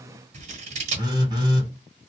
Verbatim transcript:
(no speech)